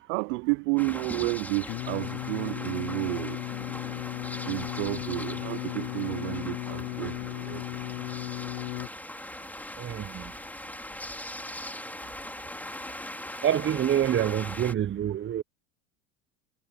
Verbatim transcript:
How do people know when they've outgrown a role, a job role? How do people know when they've outgrown a job role? Mm. How do people know when they have outgrown a low role?